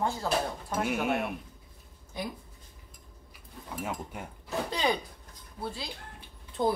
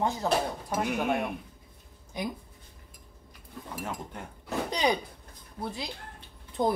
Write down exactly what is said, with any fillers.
하시잖아요. 잘하시잖아요. 음. 엥? 아니야, 못해. 근데 뭐지?